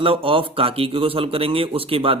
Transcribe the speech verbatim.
मतलब ऑफ का की को सॉल्व करेंगे, उसके बाद